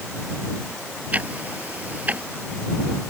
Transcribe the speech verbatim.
(no speech)